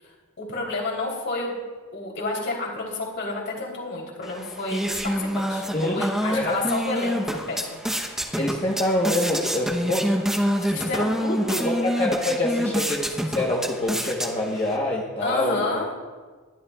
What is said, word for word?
O problema não foi o... Eu acho que a produção do programa até tentou muito. O problema foi... If your mother a escalação foi lenta. Eles tentaram mesmo. If your mother fizeram que a pessoa que disseram pro povo que ia avaliar e tal. Aham.